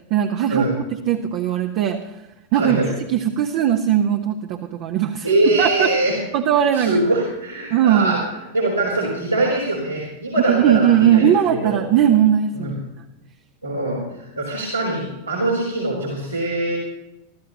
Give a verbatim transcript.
で、なんか「はいはい、取ってきて」とか言われて、なんか一時期複数の新聞を取ってたことがあります。ええ。断れないけど。うん。ああ、でもなんかそれ時代ですよね。今だっうんうんうんうん、たらできないで今だったらすもんね。ね、問題ですもんね。うん。うん、確かに、あの時期の女性